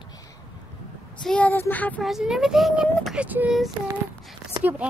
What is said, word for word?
So yeah, that's my hot fries and everything, and the crutches. Uh, stupid.